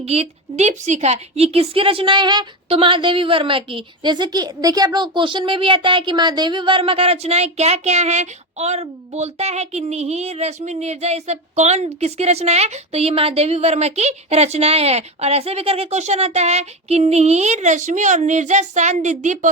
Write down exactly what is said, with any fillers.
गीत दीपशिखा, ये किसकी रचनाएं हैं? तो महादेवी वर्मा की। जैसे कि देखिए आप लोग क्वेश्चन में भी आता है कि महादेवी वर्मा का रचनाएं क्या क्या है, और बोलता है कि निहिर, रश्मि, नीरजा, ये सब कौन किसकी रचना है? तो ये महादेवी वर्मा की रचनाएं हैं। और ऐसे भी करके क्वेश्चन आता है कि निहिर, रश्मि और नीरजा शांति दीप